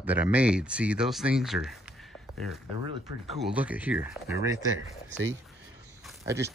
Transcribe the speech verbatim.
that I made. See, those things are, they're, they're really pretty cool. Look at here. They're right there. See? I just